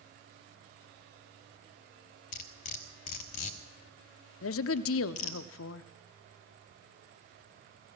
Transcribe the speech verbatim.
There's a good deal to hope for.